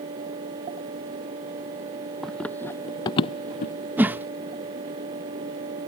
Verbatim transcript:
(no speech)